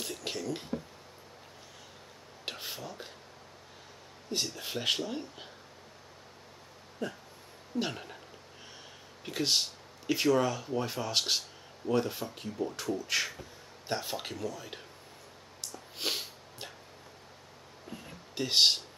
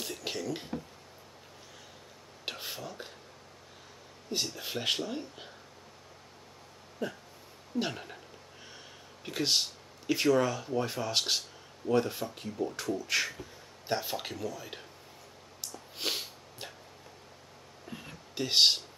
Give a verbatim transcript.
thinking, the fuck? Is it the flashlight? No, no, no, no, no. Because if your uh, wife asks why the fuck you bought a torch that fucking wide, no. This